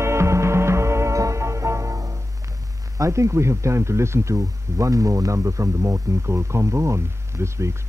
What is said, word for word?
I think we have time to listen to one more number from the Morton Cole combo on this week's